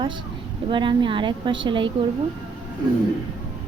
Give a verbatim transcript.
পাশ। এবার আমি আর এক পাশ সেলাই করব।